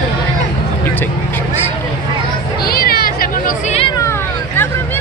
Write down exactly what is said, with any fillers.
You take pictures.